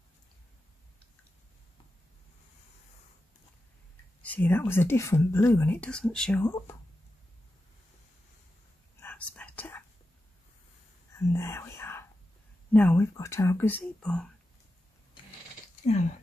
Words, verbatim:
See, that was a different blue and it doesn't show up. That's better. And there we are. Now we've got our gazebo. Now,